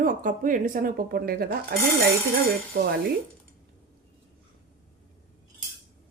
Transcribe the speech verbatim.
ఒక కప్పు ఎండుశనగపప్పు ఉండే కదా, అది లైట్గా వేపుకోవాలి.